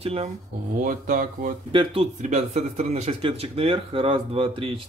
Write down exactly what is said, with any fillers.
Вот так вот. Теперь тут, ребята, с этой стороны шесть клеточек наверх. Раз, два, три, четыре.